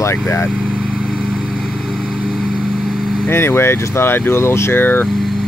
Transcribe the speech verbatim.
like that. Anyway, just thought I'd do a little share.